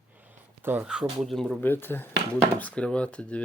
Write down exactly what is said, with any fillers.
Так, що будемо робити? Будемо вскривати, дивитися.